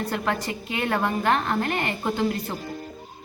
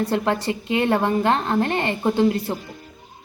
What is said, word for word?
ಸ್ವಲ್ಪ ಚಕ್ಕೆ ಲವಂಗ ಆಮೇಲೆ ಕೊತ್ತಂಬರಿ ಸೊಪ್ಪು